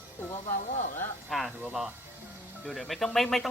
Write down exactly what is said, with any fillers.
ถูเบาๆก็ออกแล้วอ่าถูเบาๆดูเดี๋ยวไม่ต้องไม่ไม่ต้อง